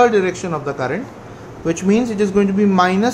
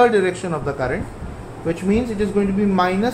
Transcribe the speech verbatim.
direction of the current, which means it is going to be minus